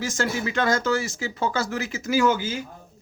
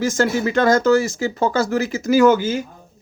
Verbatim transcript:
बीस सेंटीमीटर है तो इसकी फोकस दूरी कितनी होगी?